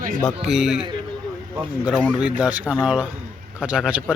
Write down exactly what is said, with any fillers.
ਬਾਕੀ ਗਰਾਊਂਡ ਵੀ ਦਰਸ਼ਕਾਂ ਨਾਲ ਖਚਾ ਖਚ